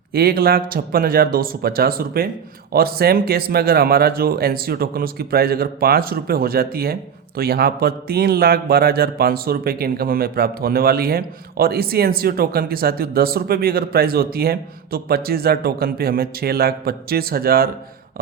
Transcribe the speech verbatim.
एक लाख छप्पन हज़ार दो सौ पचास रुपये। और सेम केस में अगर हमारा जो एन सी ओ टोकन उसकी प्राइस अगर पाँच रुपये हो जाती है तो यहाँ पर तीन लाख बारह हज़ार पाँच सौ रुपये की इनकम हमें प्राप्त होने वाली है। और इसी एन सी ओ टोकन की साथियों दस रुपये भी अगर प्राइस होती है तो पच्चीस हज़ार टोकन पे हमें छः लाख पच्चीस हज़ार